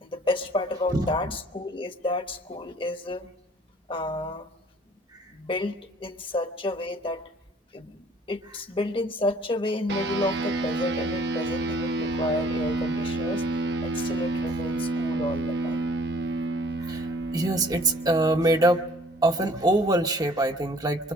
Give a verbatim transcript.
And the best part about that school is that school is uh, uh, built in such a way that um, it's built in such a way in middle of the desert, and it doesn't even require air conditioners, and still it remains cool all the time. Yes, it's uh, made up of an oval shape, I think, like the